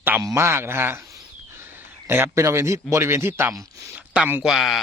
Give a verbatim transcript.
ต่ำมากนะฮะนะครับเป็นบริเวณที่บริเวณที่ต่ำต่ำกว่า